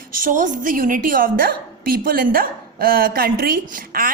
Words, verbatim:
shows the unity of the people in the uh, country and